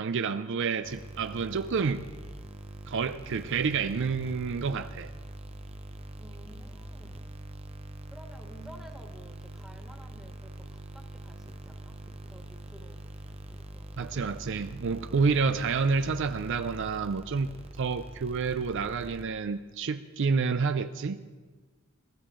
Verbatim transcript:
경기 남부의 집 앞은 조금 거, 그 괴리가 있는 것 같아. 그러면 운전해서 뭐 이렇게 갈 만한 데를 더 가깝게 갈 수 있지 않나? 더 밑으로. 맞지 맞지. 오, 오히려 자연을 찾아간다거나 뭐 좀 더 교외로 나가기는 쉽기는 하겠지?